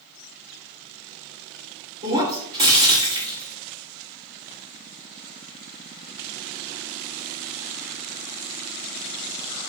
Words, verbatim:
What?